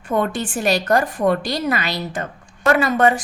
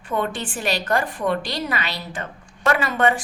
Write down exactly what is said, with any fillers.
Forty से लेकर forty nine तक। और नंबर